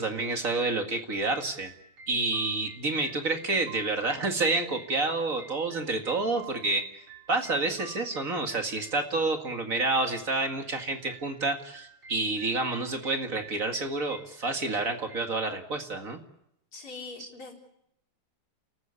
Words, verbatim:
también es algo de lo que cuidarse. Y dime, ¿tú crees que de verdad se hayan copiado todos entre todos? Porque pasa a veces eso, ¿no? O sea, si está todo conglomerado, si está hay mucha gente junta y digamos no se puede ni respirar seguro, fácil habrán copiado todas las respuestas, ¿no? Sí, de-